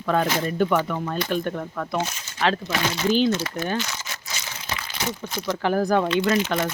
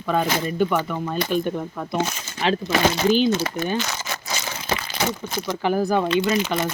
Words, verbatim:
சூப்பராக இருக்குது. ரெட்டு பார்த்தோம், மயில் கழுத்து கலர் பார்த்தோம். அடுத்து பாருங்கள் க்ரீன் இருக்குது. Super super கலர்ஸாக vibrant colours